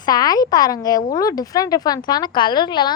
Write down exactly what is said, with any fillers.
sorry பாருங்கள், இவ்வளோ different டிஃப்ரெண்ட்ஸான கலர்லலாம்